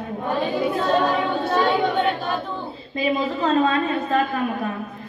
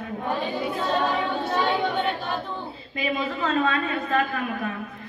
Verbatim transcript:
वालेकुम अस्सलाम व रहमतुल्लाहि व बरकातुहू। मेरे मौजू का उन्वान है उस्ताद का मकाम।